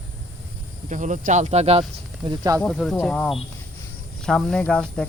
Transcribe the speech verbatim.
এটা হলো চালতা গাছ, এই যে চালতা ধরেছে, সামনে গাছ দেখ